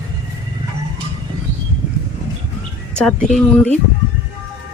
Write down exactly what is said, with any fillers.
চারদিকেই মন্দির।